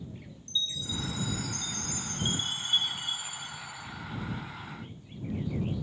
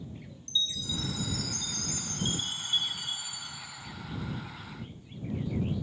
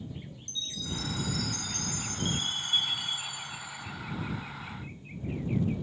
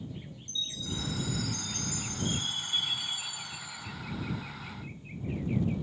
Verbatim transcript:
(no speech)